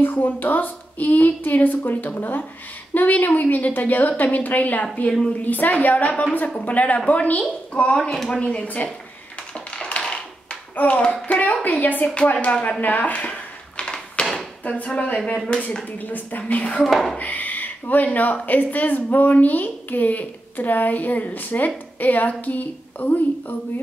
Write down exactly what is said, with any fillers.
juntos y tiene su colita morada. No viene muy bien detallado, también trae la piel muy lisa. Y ahora vamos a comparar a Bonnie con el Bonnie del set. Oh, creo que ya sé cuál va a ganar. Tan solo de verlo y sentirlo está mejor. Bueno, este es Bonnie que trae el set. Eh, aquí, uy, a ver.